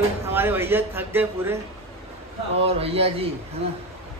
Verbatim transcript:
हमारे भैया थक गए पूरे, और भैया जी है ना